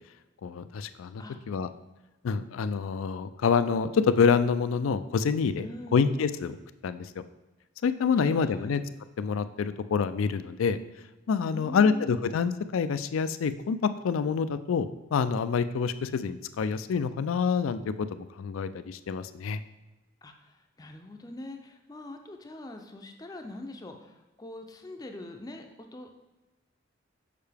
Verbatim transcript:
こう確かあのあ、時は、うん、あの、革のちょっとブランドものの小銭入うれ、コインケーん。スを送ったんですよ。そういったものは今でもね、使ってもらってるところは見るので、まあ、あうーの、ある程度普ん。段使いがしやすいコンパクトなものだと、まあ、あの、あんまり恐縮せずに使いやすいのかななんていうことも考えたりしてますね。あ、なるほどね。まあ、あとじゃあ、そしたら何でしょう、こう住んでるね、おと